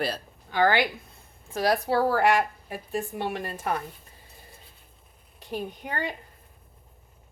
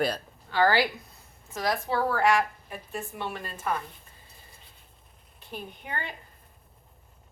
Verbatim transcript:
bit. All right. So that's where we're at at this moment in time. Can you hear it?